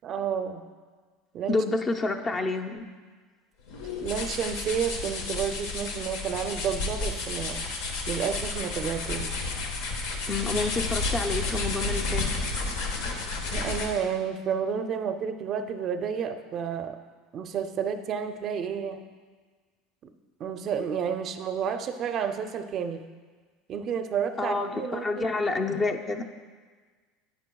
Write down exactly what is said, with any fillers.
اه. لام دول بس اللي شمسية. اتفرجت عليهم. لام شمسية كنت برضه سمعت ان هو كان عامل ضجة، بس ما للأسف ما تابعتوش. أمم، امال انت اتفرجتي على ايه في رمضان اللي فات؟ انا يعني في رمضان زي ما قلت لك الوقت بيبقى ضيق، فمسلسلات يعني تلاقي ايه، مس... يعني مش ما بعرفش اتفرج على مسلسل كامل. يمكن اتفرجت على اه، حاجة تتفرجي واحدة. على اجزاء كده.